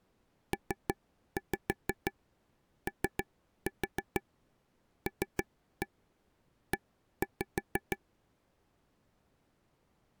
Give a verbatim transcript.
(no speech)